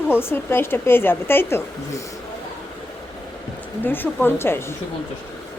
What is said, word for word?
Wholesale প্রাইসটা পেয়ে যাবে, তাই তো? দুশো পঞ্চাশ।